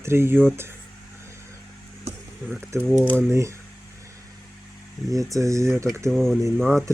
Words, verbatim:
Трийод активований. Є цезіот активований натрій.